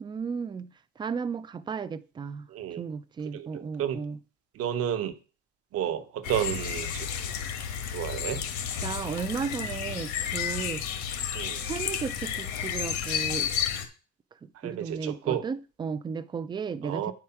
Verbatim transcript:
음, 다음에 한번 가봐야겠다. 음, 그래, 중국집. 어, 그래. 어, 그럼 어. 너는 뭐 어떤 음식 좋아해? 나 얼마 전에 그 음, 삶의 제철국집이라고 그 우리 삶의 동네에 제쳤고, 있거든? 어, 근데 거기에 내가 어,